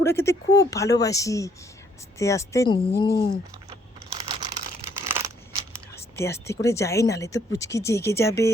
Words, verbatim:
পুরো খেতে খুব ভালোবাসি। আস্তে আস্তে নিয়ে নিই, আস্তে আস্তে করে যাই, নালে তো পুচকি জেগে যাবে।